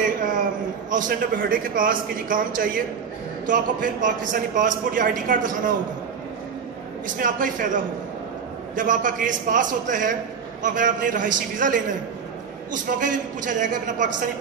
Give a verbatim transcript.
House centre बहड़े के पास कि जी काम चाहिए, तो आपको फिर पाकिस्तानी पासपोर्ट या आईडी कार्ड दिखाना होगा। इसमें आपका ही फ़ायदा होगा। जब आपका केस पास होता है, अगर आपने रहायशी वीज़ा लेना है, उस मौके में पूछा जाएगा अपना पाकिस्तानी